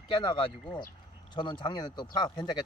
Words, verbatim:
깨나가지고 저는 작년에 또 파악 현장에